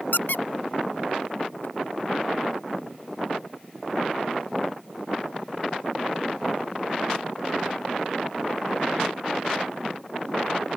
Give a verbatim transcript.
(no speech)